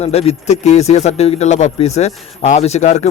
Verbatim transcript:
with K C A certificate ഉള്ള puppies ആവശ്യക്കാർക്ക്